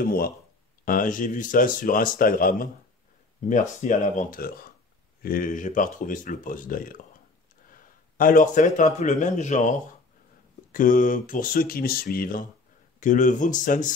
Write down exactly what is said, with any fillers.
moi. Hein, j'ai vu ça sur Instagram. Merci à l'inventeur. J'ai pas retrouvé le post d'ailleurs. Alors, ça va être un peu le même genre que pour ceux qui me suivent, que le Woodson